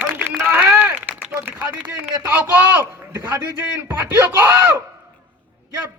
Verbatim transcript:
हम जिंदा हैं तो दिखा दीजिए इन नेताओं को, दिखा दीजिए इन पार्टियों को कि